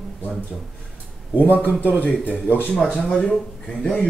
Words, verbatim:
원점. 오만큼 떨어져 있대. 역시 마찬가지로 굉장히